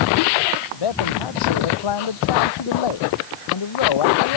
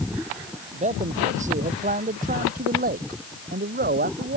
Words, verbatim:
Bevan Dixie had climbed the track to the lake, and to row out the